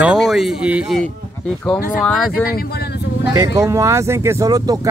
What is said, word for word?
No, y, y, y, y cómo no hacen, que cómo hacen que solo tocar.